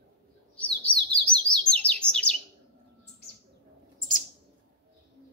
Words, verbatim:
(no speech)